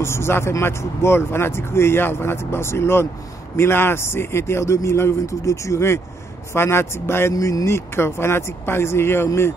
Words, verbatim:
Sous affaire match football, fanatique Real, fanatique Barcelone, Milan A C, Inter de Milan, Juventus de Turin, fanatique Bayern Munich, fanatique Paris Saint-Germain.